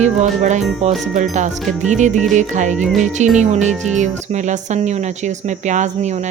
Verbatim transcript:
ये बहुत बड़ा इम्पॉसिबल टास्क है। धीरे धीरे खाएगी, मिर्ची नहीं होनी चाहिए उसमें, लहसुन नहीं होना चाहिए उसमें, प्याज नहीं होना